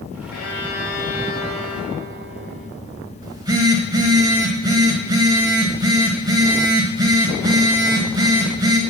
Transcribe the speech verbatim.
(no speech)